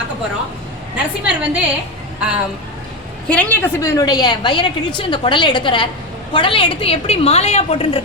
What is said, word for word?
பார்க்க போறோம். நரசிம்மர் வந்து ஹிரண்யகசிபுவினுடைய வயிறை கிழிச்சு இந்த குடலை எடுக்கிறார். குடலை எடுத்து எப்படி மாலையா போட்டு